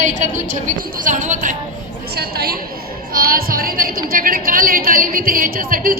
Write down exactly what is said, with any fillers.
याच्यातून छबीतून तो जाणवत आहे. अशा ताई, सॉरी ताई तुमच्याकडे का लेट आली मी ते याच्यासाठीच